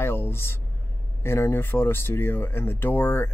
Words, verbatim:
tiles in our new photo studio, and the door